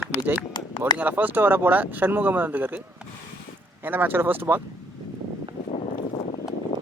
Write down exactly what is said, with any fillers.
Vijay பவுலிங்கில் first ஓவரை போட ஷண்முகம் இருக்காரு. இந்த மேட்சோட ஃபர்ஸ்ட் பால்